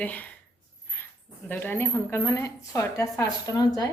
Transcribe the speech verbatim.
দৌৰা আনি সোনকাল মানে ছয়টা চাৰে ছটামানত যায়।